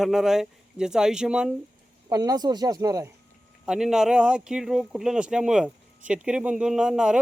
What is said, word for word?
ठरणार आहे, ज्याचं आयुष्यमान पन्नास वर्ष असणार आहे आणि नारळ हा कीड रोग कुठलं नसल्यामुळं शेतकरी बंधूंना नारळ